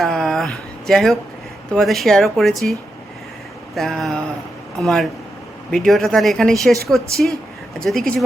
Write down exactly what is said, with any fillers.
যাই হোক, তোমাদের শেয়ারও করেছি। তা আমার ভিডিওটা তাহলে এখানেই শেষ করছি। যদি কিছু